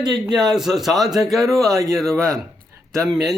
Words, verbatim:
ಜಿಜ್ಞಾಸ ಸಾಧಕರು ಆಗಿರುವ ತಮ್ಮೆಲ್ಲ